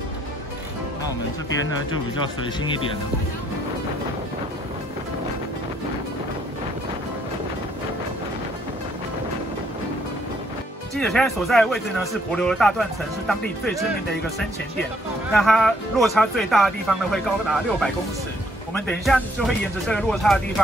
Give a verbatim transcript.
那我们这边呢就比较随性一点了。记者现在所在的位置呢是帛琉的大断层，是当地最知名的一个深潜点。那它落差最大的地方呢会高达六百公尺。我们等一下就会沿着这个落差的地方。